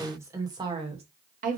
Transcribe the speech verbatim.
and sorrows. I